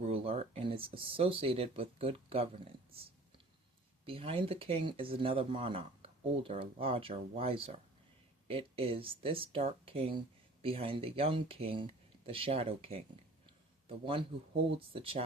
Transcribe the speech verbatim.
ruler and is associated with good governance. Behind the king is another monarch, older, larger, wiser. It is this dark king behind the young king, the Shadow King, the one who holds the child